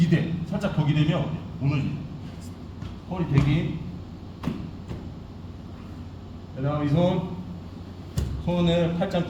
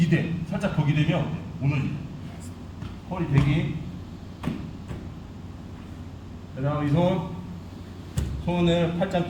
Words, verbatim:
기대, 살짝 더 기대면 무너지죠. 허리 대기. 그 다음 이 손, 손을 팔짱